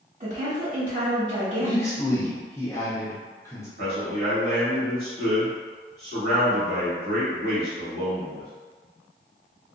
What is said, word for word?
The pamphlet entitled Gigantic Beastly, he added. Cons- Presently I landed and stood, surrounded by a great waste of loneliness.